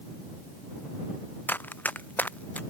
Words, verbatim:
(no speech)